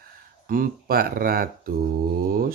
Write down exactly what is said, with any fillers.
empat ratus